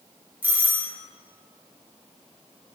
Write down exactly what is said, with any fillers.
(no speech)